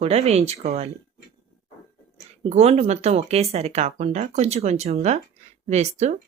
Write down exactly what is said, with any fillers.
కూడా వేయించుకోవాలి. గోండు మొత్తం ఒకేసారి కాకుండా కొంచెం కొంచెంగా వేస్తూ